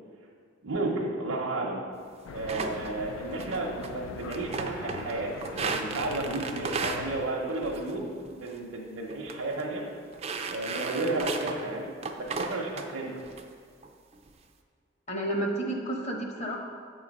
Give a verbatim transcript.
ممكن الله اعلم ان احنا بنعيش الحياه العالم ممكن وكلنا مولود بنعيش حياه ثانيه انا لما بتيجي القصه دي بصراحه